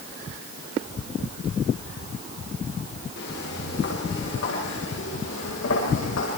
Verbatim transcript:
(no speech)